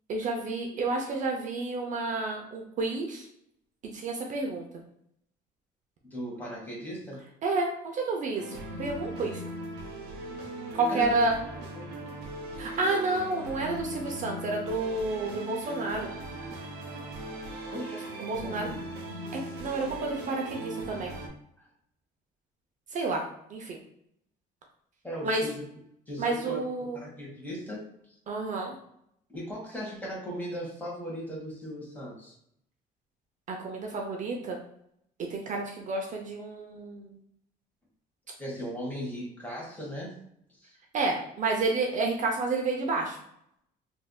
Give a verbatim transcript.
Eu já vi, eu acho que eu já vi uma, um quiz e tinha essa pergunta. É, onde é que eu vi isso? Vi em algum quiz. Qual que era? Ah, não, não era do Silvio Santos, era do, do Bolsonaro. O Bolsonaro. É, não, era alguma coisa de paraquedismo também. Sei lá, enfim. É, o Mas, Silvio, Silvio mas foi o. paraquedista. Aham. E qual que você acha que era a comida favorita do Silvio Santos? A comida favorita, ele tem cara de que gosta de um. Quer dizer, um homem ricaço, né? É, mas ele é ricaço, mas ele veio de baixo.